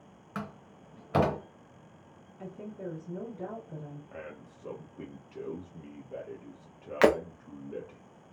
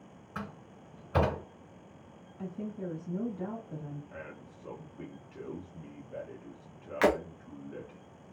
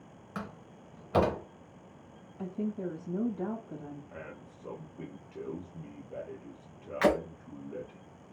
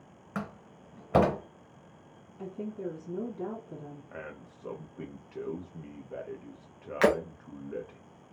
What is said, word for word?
I think there is no doubt that I'm... And something tells me that it is time to let